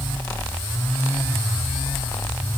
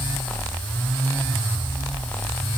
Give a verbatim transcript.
(no speech)